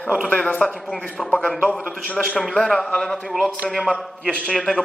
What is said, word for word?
No tutaj ostatni punkt jest propagandowy, dotyczy Leszka Millera, ale na tej ulotce nie ma jeszcze jednego